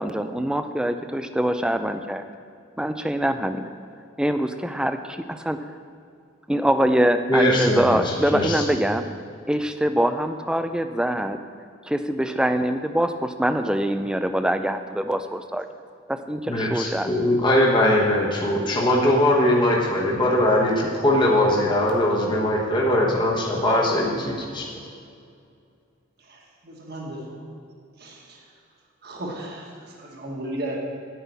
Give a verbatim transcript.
جان اون مافیایی که تو اشتباه شهروند کردی. من چینم همینه. امروز که هر کی اصلا این آقای علیرضا ببین اینم بگم اشتباه هم تارگت زد، کسی بهش رأی نمیده، بازپرس منو جای این میاره بالا اگه حتی به بازپرس تارگت. پس این که شوشن آیه بیانه تو شما دو بار روی مایک اومدی، بار بعدی تو کل بازی روند بازی روی مایک داری با احترام شما با هر سایدی کیش من خب از آمبولی در